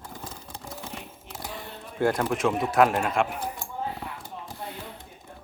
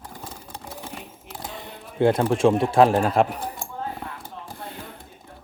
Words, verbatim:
เพื่อท่านผู้ชมทุกท่านเลยนะครับ